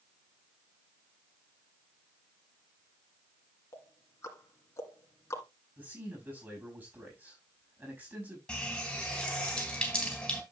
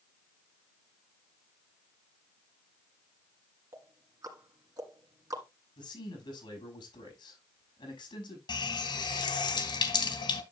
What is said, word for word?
The scene of this labor was Thrace, an extensive